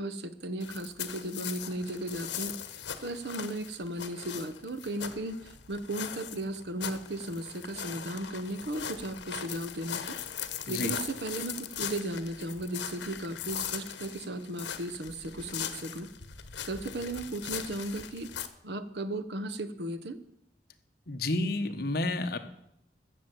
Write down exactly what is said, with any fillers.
आवश्यकता नहीं है, ख़ास करके जब हम एक नई जगह जाते हैं, तो ऐसा होना एक सामान्य-सी बात है और कहीं न कहीं मैं पूर्णतः प्रयास करूँगा आपकी समस्या का समाधान करने का और कुछ आपको सुझाव देने का। लेकिन जी। उससे पहले मैं कुछ चीज़ें जानना चाहूँगा जिससे कि काफ़ी स्पष्टता के साथ मैं आपकी समस्या को समझ सकूँ। सबसे पहले मैं पूछना चाहूँगा कि आप कब और कहाँ शिफ्ट हुए थे? जी, मैं अब